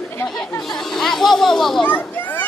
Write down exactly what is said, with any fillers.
Not yet. Uh, whoa, whoa, whoa, whoa.